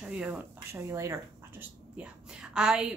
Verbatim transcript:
show you, I'll show you later. I'll just, yeah. I